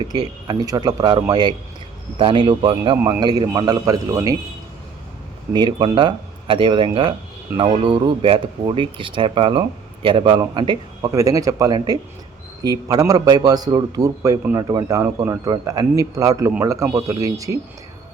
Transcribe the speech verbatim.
అన్ని చోట్ల ప్రారంభమయ్యాయి. దానిలో భాగంగా మంగళగిరి మండల పరిధిలోని నీరుకొండ, అదేవిధంగా నవలూరు, బేతపూడి, కిష్టాయపాలెం, ఎర్రబాలెం, అంటే ఒక విధంగా చెప్పాలంటే ఈ పడమర బైపాస్ రోడ్డు తూర్పు వైపు ఉన్నటువంటి ఆనుకున్నటువంటి అన్ని ప్లాట్లు ముళ్ళకంప తొలగించి